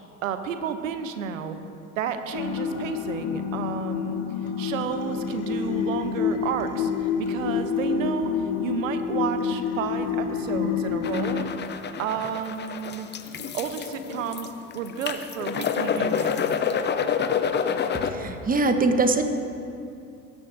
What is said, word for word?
uh, people binge now. That changes pacing. Um, shows can do longer arcs because they know you might watch five episodes in a row. Um, older sitcoms were built for weekly viewing. Yeah, I think that's it.